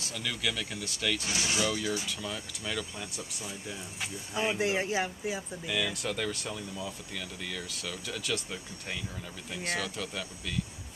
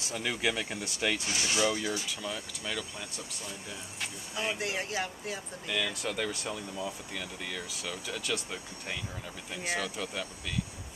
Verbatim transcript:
A new gimmick in the States is to grow your toma tomato plants upside down. You hang oh, they them. yeah, they have to be. And so they were selling them off at the end of the year, so j just the container and everything. Yeah. So I thought that would be